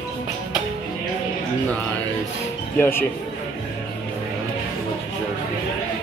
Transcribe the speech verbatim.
Nice. Yoshi.